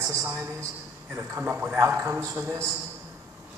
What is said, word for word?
societies and have come up with outcomes for this.